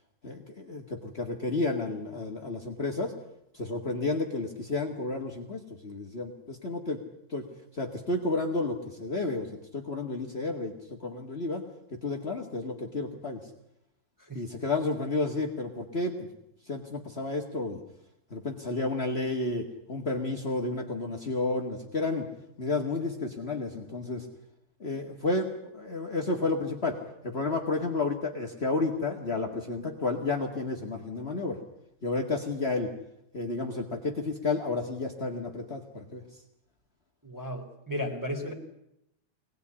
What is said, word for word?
eh, que, que porque requerían al, a, a las empresas, se sorprendían de que les quisieran cobrar los impuestos y les decían, es que no te estoy, o sea, te estoy cobrando lo que se debe, o sea, te estoy cobrando el I C R y te estoy cobrando el I V A que tú declaras, que es lo que quiero que pagues. Y se quedaron sorprendidos así, ¿pero por qué? Pues, si antes no pasaba esto, de repente salía una ley, un permiso de una condonación, así que eran medidas muy discrecionales. Entonces, eh, fue, eso fue lo principal. El problema, por ejemplo, ahorita es que ahorita ya la presidenta actual ya no tiene ese margen de maniobra. Y ahorita sí ya el, eh, digamos, el paquete fiscal, ahora sí ya está bien apretado, para que veas. Wow, mira, me parece